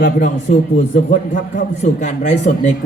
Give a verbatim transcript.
พี่น้องสู่ปู่สุคนครับเข้าสู่การไร้สดใน